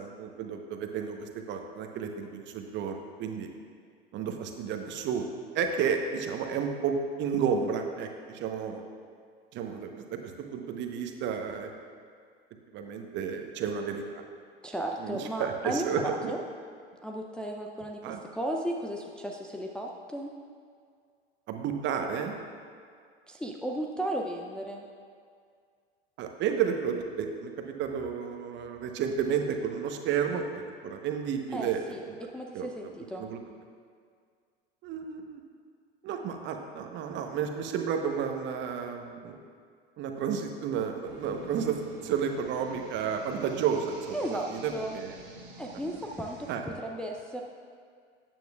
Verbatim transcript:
comunque do dove tengo queste cose, non è che le tengo di soggiorno, quindi non do fastidio a nessuno. È che diciamo è un po' ingombra, ecco, diciamo diciamo da ques da questo punto di vista, ehm, effettivamente c'è una verità. Non Certo, ma c'è hai mai essere provato a buttare qualcuna di queste a cose? Cos'è successo se l'hai fatto? a buttare? Sì, o buttare o vendere. Allora, vendere te l'ho detto, mi è capitato recentemente con uno schermo che era ancora Eh sì, vendibile, e come ti che sei ho che ho che ho sentito? voluto Mhmm, norma no, no, no, mi è mi è sembrata una una una transi una una transazione economica vantaggiosa insomma alla fine Esatto. perché Eh, pensa quanto eh. potrebbe essere